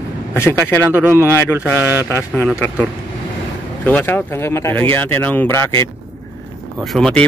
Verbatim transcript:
Kasi kasya lang to doon mga idol sa taas ng ano, traktor. So watch out hanggang matapos. Ilagyan natin ng bracket. O, so matibay.